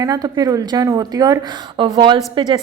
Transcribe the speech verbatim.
है ना, तो फिर उलझन होती है। और वॉल्स पे जैसे